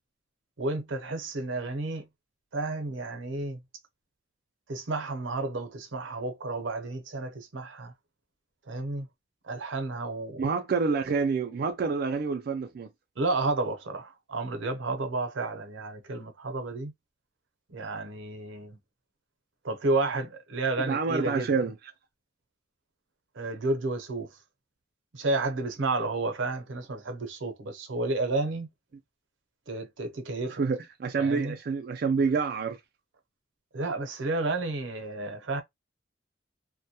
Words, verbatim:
وأنت تحس إن أغانيه فاهم يعني إيه، تسمعها النهارده وتسمعها بُكرة وبعد مِيّة سنة تسمعها، فاهمني؟ ألحانها و مهكّر الأغاني مهكّر الأغاني والفن في مصر. لأ هضبة بصراحة، عمرو دياب هضبة فعلًا، يعني كلمة هضبة دي يعني طَب في واحد ليه أغاني اتعملت تقيلة جدًا عشانه. آآ جورج وسوف، مش أي حد بيسمع له هو فاهم، في ناس ما بتحبش صوته، بس هو ليه أغاني ت ت تكيّفك، عشان بي فاهمني؟ عشان عشان بيجعّر. لأ بس ليه أغاني فاهم